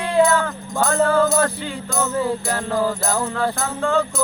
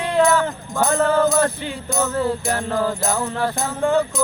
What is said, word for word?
ভালোবাসি তবে কেন যাও না সন্দেহ